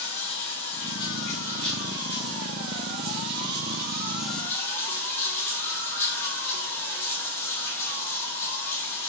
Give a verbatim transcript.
(no speech)